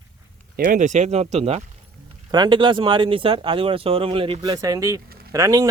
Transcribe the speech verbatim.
ఏమైందో చేతి నొత్తుందా? Front glass మారింది సార్, అది కూడా షోరూమ్లో రీప్లేస్ అయింది. రన్నింగ్